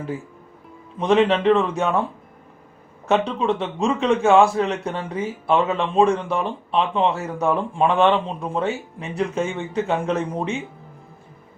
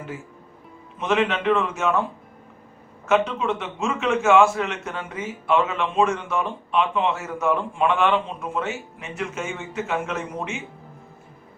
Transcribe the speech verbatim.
நன்றி. முதலில் நன்றியுணர்வு தியானம். கற்றுக் கொடுத்த குருக்களுக்கு, ஆசிரியர்களுக்கு நன்றி. அவர்கள் நம்மோடு இருந்தாலும் ஆத்மாவாக இருந்தாலும் மனதார மூன்று முறை நெஞ்சில் கை வைத்து கண்களை மூடி